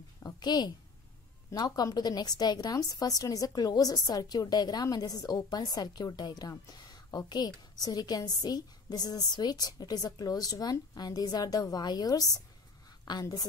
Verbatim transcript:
Okay. Now come to the next diagrams. First one is a closed circuit diagram and this is open circuit diagram. Okay, so you can see this is a switch, it is a closed one, and these are the wires, and this is